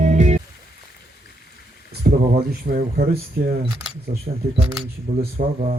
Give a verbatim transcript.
Sprawowaliśmy Eucharystię za świętej pamięci Bolesława